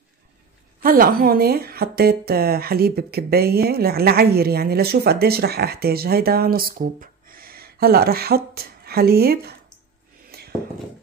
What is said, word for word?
هلا هون حطيت حليب بكباية لعير يعني لشوف قديش رح احتاج. هيدا نص كوب. هلا رح احط حليب